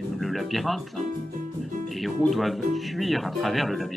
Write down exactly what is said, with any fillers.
le labyrinthe. Les héros doivent fuir à travers le labyrinthe.